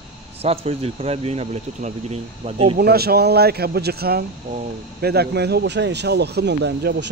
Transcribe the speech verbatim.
صد فیصد دلپره بیاین بلیتتون رو بگیرین و بنا شوان لایک ابو جخان و به داکمنت ها باشه ان شاء الله خدمت دارم جا باشه